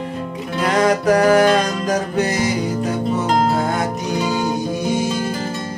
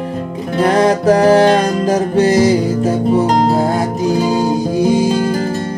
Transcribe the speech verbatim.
Tinatandar beta pong hati.